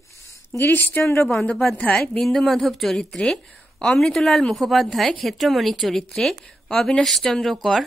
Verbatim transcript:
গিরিশচন্দ্র বন্দ্যোপাধ্যায় বিন্দুমাধব চরিত্রে, অমৃতলাল মুখোপাধ্যায় ক্ষেত্রমণির চরিত্রে, অবিনাশচন্দ্র কর